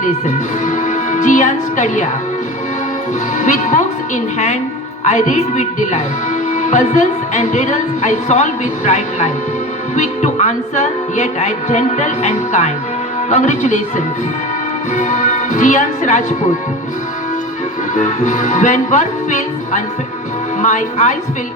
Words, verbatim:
Listens. Jiyan Skadia. With books in hand, I read with delight. Puzzles and riddles I solve with bright light. Quick to answer, yet I gentle and kind. Congratulations. Jiyan Rajput. When work feels unfair, my eyes feel